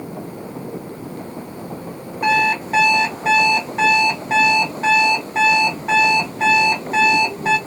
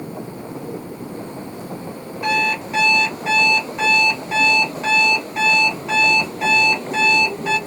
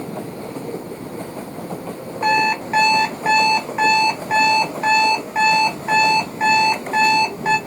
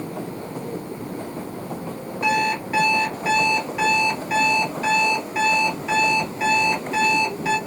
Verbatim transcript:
(no speech)